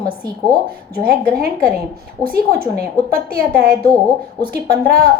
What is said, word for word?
मसीह को जो है ग्रहण करें, उसी को चुनें। उत्पत्ति अध्याय दो उसकी पंद्रह